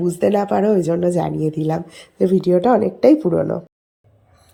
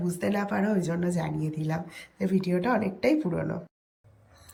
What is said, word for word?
বুঝতে না পারো ওই জন্য জানিয়ে দিলাম যে ভিডিওটা অনেকটাই পুরনো।